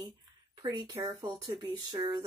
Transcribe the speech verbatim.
pretty careful to be sure